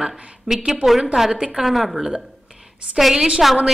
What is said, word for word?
മിക്കപ്പോഴും താരത്തെ കാണാറുള്ളത്. സ്റ്റൈലിഷ് ആവുന്ന